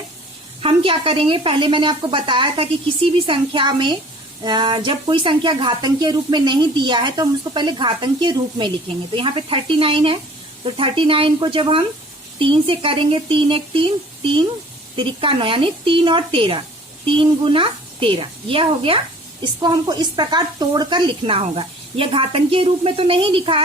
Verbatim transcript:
हम क्या करेंगे, पहले मैंने आपको बताया था कि किसी भी संख्या में जब कोई संख्या घातांकीय रूप में नहीं दिया है तो हम उसको पहले घातांकीय रूप में लिखेंगे। तो यहाँ पे थर्टी नाइन है, तो थर्टी नाइन को जब हम तीन से करेंगे, तीन एक तीन, तीन तिरिक्का नौ, यानी तीन और तेरह, तीन गुना तेरह, यह हो गया। इसको हमको इस प्रकार तोड़कर लिखना होगा। यह घातांकीय रूप में तो नहीं लिखा है,